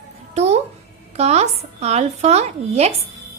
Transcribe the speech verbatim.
two cos alpha x